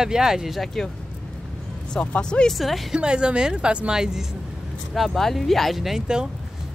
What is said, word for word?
A viagem, já que eu só faço isso, né? Mais ou menos, faço mais isso, trabalho e viagem, né? Então